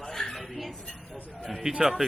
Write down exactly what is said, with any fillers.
Hiç affet.